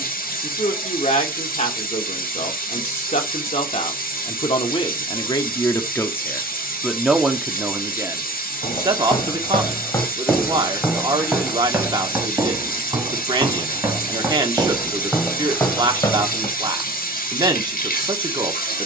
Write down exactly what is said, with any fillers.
He threw a few rags and tatters over himself, and scuffed himself out, and put on a wig and a great beard of goat's hair, so that no one could know him again. He set off to the common, where the squire had already been riding about in the din, with Brandon, and her hand shook so that the spirits splashed about in the flask. And then she took such a gulp that